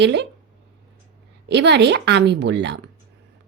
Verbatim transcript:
গেলে এবারে আমি বললাম,